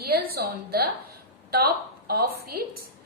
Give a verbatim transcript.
ears on the top of its